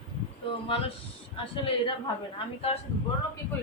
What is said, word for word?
তো মানুষ আসলে এরা ভাবে না আমি কারোর সাথে বড়লোকি করি